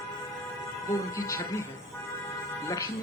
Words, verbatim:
वो उनकी छवि है। लक्ष्मी